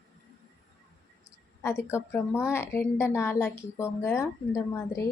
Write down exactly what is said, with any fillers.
அதுக்கப்புறமா ரெண்டை நாளாக்கிக்கோங்க இந்த மாதிரி.